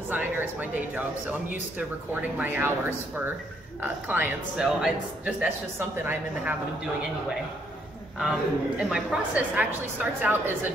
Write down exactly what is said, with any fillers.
Designer is my day job, so I'm used to recording my hours for uh, clients, so I just that's just something I'm in the habit of doing anyway. Um, and my process actually starts out as a